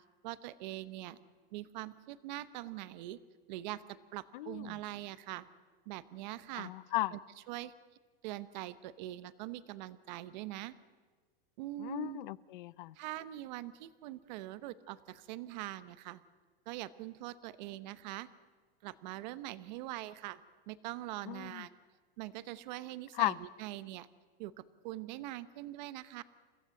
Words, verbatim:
ว่าตัวเองเนี่ยมีความคืบหน้าตรงไหนหรืออยากจะปรับอืปรุงอะไรมอะค่ะแบบเนี้ยค่ะอ๋อค่ะมันจะช่วยเตือนใจตัวเองแล้วก็มีกำลังใจด้วยนะอือืมมโอเคค่ะถ้ามีวันที่คุณเผลอหลุดออกจากเส้นทางเนี่ยค่ะก็อย่าเพิ่งโทษตัวเองนะคะกลับมาเริ่มใหม่ให้ไวค่ะไม่ต้องรออืนานมมันก็จะช่วยให้นิสัค่ะ ยวินัยเนี่ยอยู่กับคุณได้นานขึ้นด้วยนะคะ